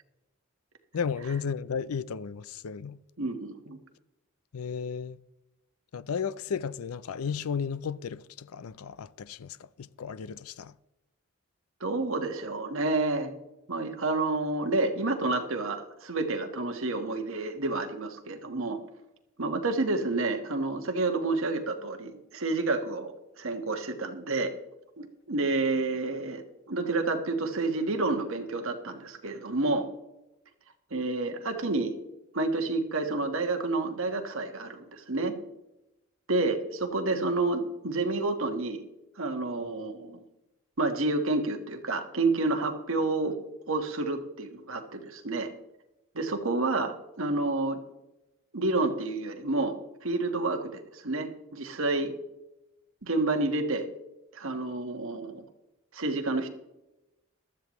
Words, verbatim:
でも全然だいいいと思います、そういうの。うんうんうん。えー、じゃあ大学生活でなんか印象に残ってることとかなんかあったりしますか？一個あげるとしたら。どうでしょうね。まあ、あのね、今となっては全てが楽しい思い出ではありますけれども、まあ、私ですね、あの、先ほど申し上げた通り、政治学を専攻してたんで、で、どちらかというと政治理論の勉強だったんですけれども、えー秋に毎年いっかいその大学の大学祭があるんですね。で、そこでそのゼミごとに、あの、まあ、自由研究っていうか、研究の発表をするっていうのがあってですね。で、そこは、あの、理論っていうよりも、フィールドワークでですね、実際、現場に出て、あの、政治家の